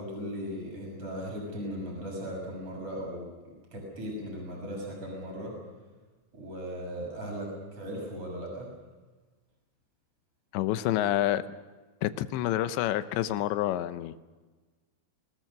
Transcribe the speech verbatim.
تقول لي انت هربت من المدرسة كم مرة او كتيت من المدرسة كم مرة، واهلك عرفوا ولا لا؟ هو بص انا رتبت من المدرسة كذا مرة يعني.